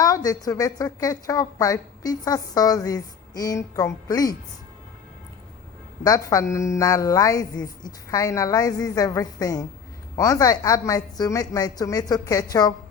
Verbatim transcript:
Now the tomato ketchup, my pizza sauce is incomplete. That finalizes, it finalizes everything. Once I add my tomato, my tomato ketchup,